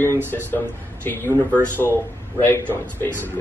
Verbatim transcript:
steering system to universal rag joints, basically.